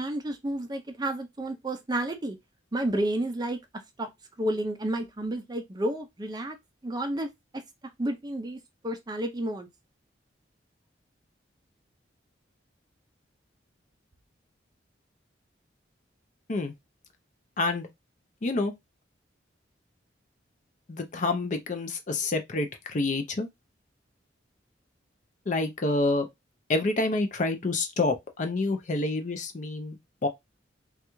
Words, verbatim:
hand just moves like it has its own personality. My brain is like, a stop scrolling, and my thumb is like, bro, relax. Got this. I stuck between these personality modes. Hmm. And you know, the thumb becomes a separate creature. Like uh, every time I try to stop, a new hilarious meme pop,